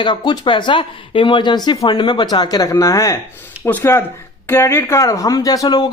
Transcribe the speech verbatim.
का कुछ पैसा इमरजेंसी फंड में बचा के रखना है। उसके बाद क्रेडिट कार्ड, हम जैसे लोगों